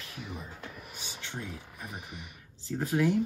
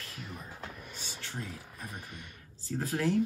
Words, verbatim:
Pure, straight evergreen. See the flame?